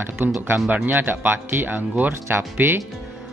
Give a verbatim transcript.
Adapun untuk gambarnya ada padi, anggur, cabai,